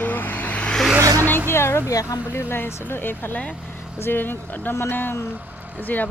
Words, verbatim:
ফুৰিবলৈ মানে কি আৰু বিয়া খাম বুলি ওলাই আহিছিলোঁ এইফালে জিৰণি একদম মানে জিৰাব